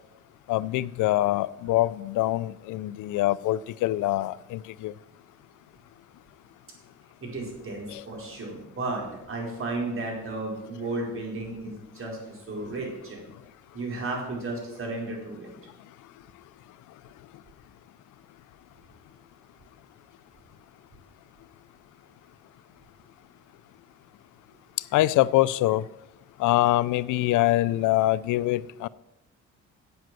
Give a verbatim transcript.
a big uh, bogged down in the uh, political uh, intrigue. It is tense for sure, but I find that the world building is just so rich. You have to just surrender to it. I suppose so. Uh, maybe I'll uh, give it